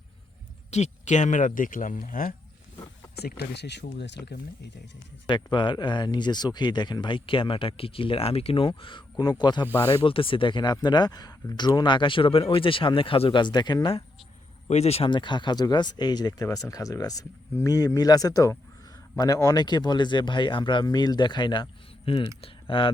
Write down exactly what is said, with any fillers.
কি ক্যামেরা দেখলাম, হ্যাঁ সেক্টরে সে সবুজ আসছিল কেমনে, এই যাই যাই একবার নিজের চোখেই দেখেন ভাই ক্যামেরাটা কি ক্লিয়ার। আমি কিন্তু কোনো কথা বাড়াই বলতেছি, দেখেন আপনারা ড্রোন আকাশে উড়াবেন, ওই যে সামনে খাজুর গাছ দেখেন না, ওই যে সামনে খা খাজুর গাছ এই যে দেখতে পাচ্ছেন খাজুর গাছ, মিল আছে তো, মানে অনেকে বলে যে ভাই আমরা মিল দেখাই না, হুম